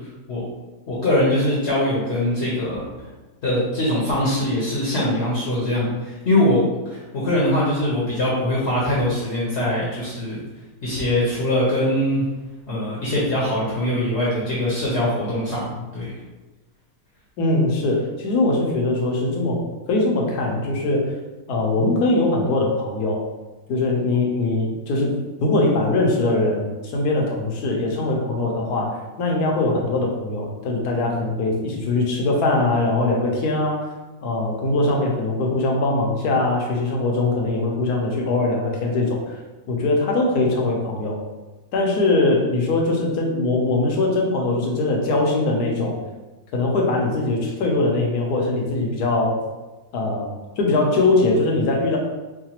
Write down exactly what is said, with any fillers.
我我个人就是交友跟这个的这种方式，也是像你刚刚说的这样，因为我我个人的话，就是我比较不会花太多时间在就是一些除了跟呃一些比较好的朋友以外的这个社交活动上，对。嗯，是，其实我是觉得说是这么可以这么看，就是呃，我们可以有很多的朋友，就是你你就是如果你把认识的人、身边的同事也称为朋友的话，那应该会有很多的朋友，但是大家可能会一起出去吃个饭啊，然后聊个天啊，呃，工作上面可能会互相帮忙一下啊，学习生活中可能也会互相的去偶尔聊个天这种，我觉得他都可以称为朋友。但是你说就是真，我我们说真朋友就是真的交心的那种。可能会把你自己脆弱的那一面，或者是你自己比较呃，就比较纠结，就是你在遇到